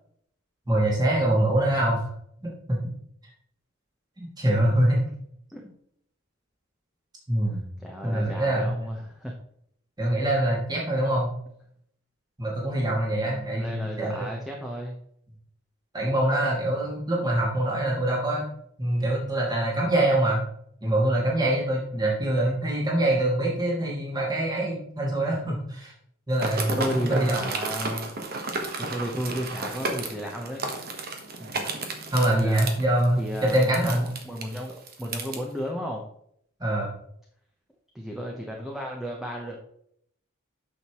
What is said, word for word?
mười giờ sáng còn buồn ngủ nữa không? Chịu luôn đấy. Ừ. Trời ơi, hơi Là, thế dài vậy là ông. kiểu nghĩ lên là chép thôi đúng không? Mà tôi cũng hy vọng là vậy á, tại Lên là giờ tôi, dạ chép thôi. tại cái môn đó là kiểu lúc mà học môn đó là tôi đâu có, ừ, kiểu tôi là tài là cắm dây không mà, nhiệm vụ tôi là cắm dây, tôi là chưa là thi cắm dây tôi biết cái thi ba cái ấy hên xui đó. Nên là Của tôi thì phải hy vọng. hả, của tôi thì tôi tôi chả có việc gì làm rồi đấy. Không làm Thì gì hả? là Do thì trên tay cánh hả? uh, một một nhóm một nhóm có bốn đứa đúng không? Ờ. Thì chỉ có chỉ cần có ba đứa ba đứa